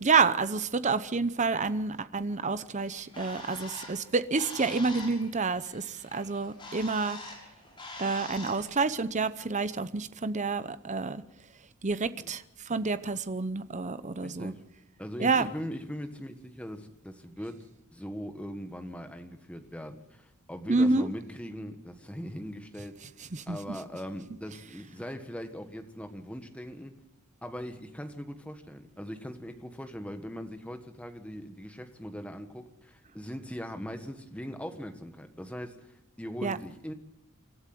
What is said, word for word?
Ja, also es wird auf jeden Fall einen, einen Ausgleich, äh, also es, es be- ist ja immer genügend da. Es ist also immer äh, ein Ausgleich und ja, vielleicht auch nicht von der, äh, direkt von der Person äh, oder so. Richtig. Also ich, ich, Ja, bin, ich bin mir ziemlich sicher, dass das wird so irgendwann mal eingeführt werden. Ob wir das noch mhm. mitkriegen, das sei hingestellt. Aber ähm, das sei vielleicht auch jetzt noch ein Wunschdenken. Aber ich, ich kann es mir gut vorstellen. Also ich kann es mir echt gut vorstellen, weil wenn man sich heutzutage die, die Geschäftsmodelle anguckt, sind sie ja meistens wegen Aufmerksamkeit. Das heißt, die holen Ja, sich in